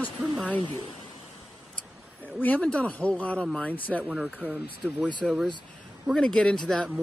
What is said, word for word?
Just remind you, we haven't done a whole lot on mindset when it comes to voiceovers. We're going to get into that more.